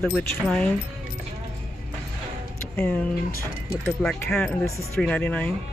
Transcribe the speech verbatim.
The Witch line, and with the black cat, and this is three ninety-nine.